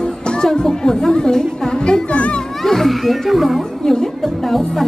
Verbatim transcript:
Trang phục của nam giới khá đơn giản, nhưng ẩn chứa trong đó nhiều nét độc đáo và